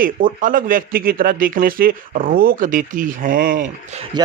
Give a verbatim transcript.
और अलग व्यक्ति की तरह देखने से रोक देती हैं।